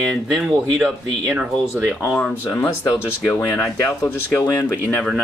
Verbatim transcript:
And then we'll heat up the inner holes of the arms, unless they'll just go in. I doubt they'll just go in, but you never know.